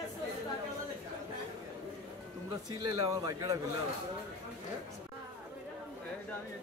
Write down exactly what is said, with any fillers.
তোমরা ছিলে আমার ভাগ্যটা ফেলে